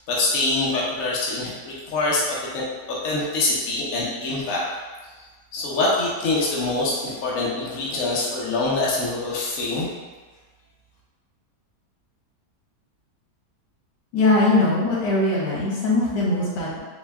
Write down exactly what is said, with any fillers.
But staying popular still requires authentic- authenticity and impact. So, what do you think is the most important ingredients for long-lasting local fame? Yeah, you know what I realized? Some of the most